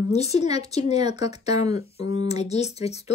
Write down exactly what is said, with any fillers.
Не сильно активно как-то действовать в сторону